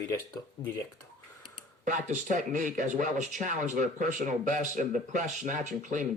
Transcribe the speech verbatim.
directo, directo. Practice technique as well as challenge their personal best in the press, snatch, and clean.